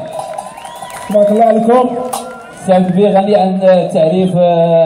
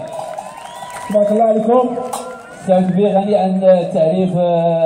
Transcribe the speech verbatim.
بارك الله عليكم. سعيد بي غني عن التعريف.